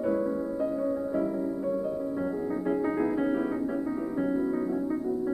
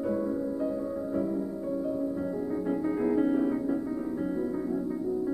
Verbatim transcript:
(no speech)